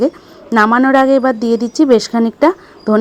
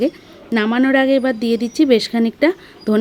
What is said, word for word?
নামানোর আগে এবার দিয়ে দিচ্ছি বেশ খানিকটা ধনে